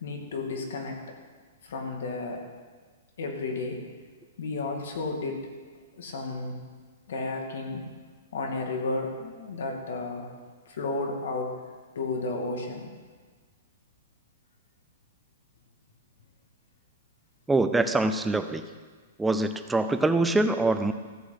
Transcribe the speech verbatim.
need to disconnect from the everyday. We also did some kayaking on a river that uh, flowed out to the ocean. Oh, that sounds lovely. Was it tropical ocean or